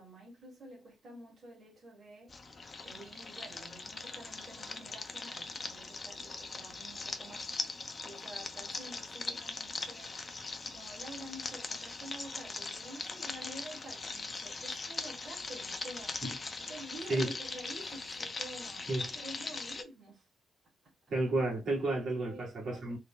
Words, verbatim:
A mamá incluso le cuesta mucho el hecho de, eh, y bueno, no es justamente muy generacional, a veces casi que trabajamos un poco más y eso adaptarse y no se llega a decir, no, Laura, no sé, compraste un aguacate, y yo no sé, en la medida del parque, no sé, es un aguacate, es como, es lindo, sí. Es raíces, es como, sí. Es lo mismo. Tal cual, tal cual, tal cual, pasa, pasa.